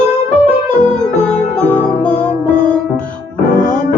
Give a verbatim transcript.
(no speech)